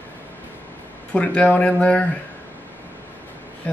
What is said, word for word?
put it down in there.